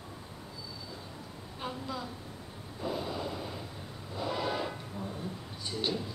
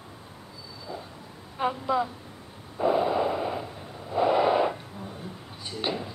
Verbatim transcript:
আব্বা